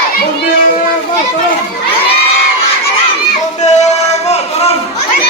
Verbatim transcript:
বন্দে মাতরম বন্দে মাতরম